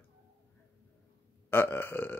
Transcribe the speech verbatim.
Uh...